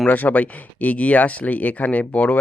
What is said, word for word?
আমরা সবাই এগিয়ে আসলেই এখানে বড়